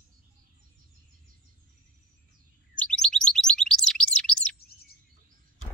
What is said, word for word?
(no speech)